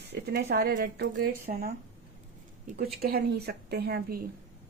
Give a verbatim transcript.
इतने सारे रेट्रोगेट्स है ना, ये कुछ कह नहीं सकते हैं अभी।